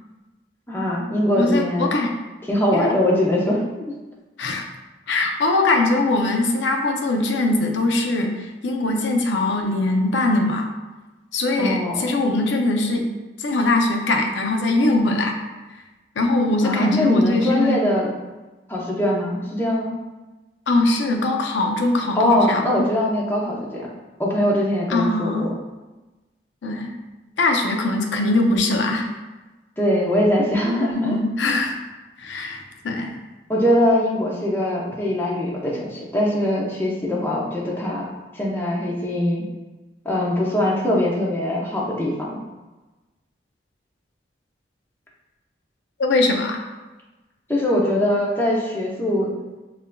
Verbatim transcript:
啊，英国我在我这边感，挺好玩的，因为我只能说。我我感觉我们新加坡做的卷子都是英国剑桥联办的嘛，所以其实哦，我们的卷子是剑桥大学改的，然后再运回来，然后我就啊，感觉我那你们专业对这个，的考试卷吗？是这样吗？嗯，是高考、中考都是这哦，那我样。知道那个高考是这样，我朋友之前也跟我说过。啊，对，大学可能肯定就不是啦。对，我也在想。对，我觉得英国是一个可以来旅游的城市，但是学习的话，我觉得它现在已经，嗯，不算特别特别好的地方。为什么？就是我觉得在学术